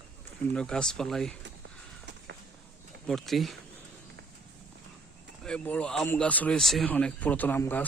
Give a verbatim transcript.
বিভিন্ন গাছপালাই ভর্তি। বড় আম গাছ রয়েছে, অনেক পুরাতন আম গাছ।